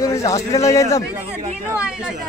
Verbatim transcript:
हॉस्पिटलला गेलता